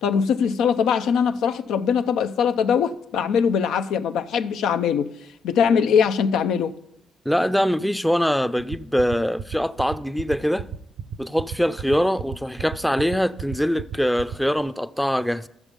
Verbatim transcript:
طب اوصف لي السلطه بقى، عشان انا بصراحه ربنا طبق السلطه دوت بعمله بالعافيه، ما بحبش اعمله. بتعمل ايه عشان تعمله؟ لا ده مفيش، هو انا بجيب آه، في قطعات جديده كده، بتحط فيها الخياره وتروحي كابسه عليها تنزل لك آه، الخياره متقطعه جاهزه.